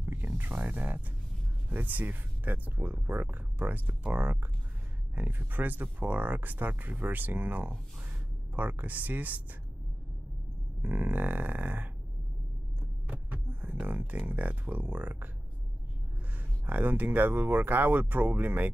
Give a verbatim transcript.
We can try that. Let's see if that will work. Press the park, and if you press the park, start reversing. No. Park assist. Nah, I don't think that will work. I don't think that will work. I will probably make